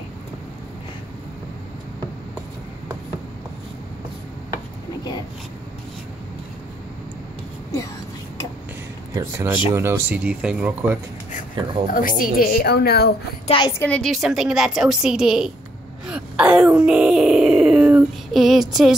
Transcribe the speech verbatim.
Can I get it? Oh my god. Here, can I do an O C D thing real quick? Here, hold, O C D, hold oh no. Dad's gonna do something that's O C D. Oh no! It's his